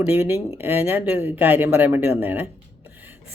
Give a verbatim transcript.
Good evening. ഞാനൊരു കാര്യം പറയാൻ വേണ്ടി വന്നതാണ്.